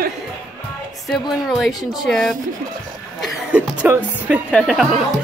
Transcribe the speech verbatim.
Sibling relationship. Don't spit that out.